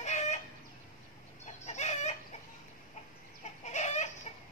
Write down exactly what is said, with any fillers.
(no speech)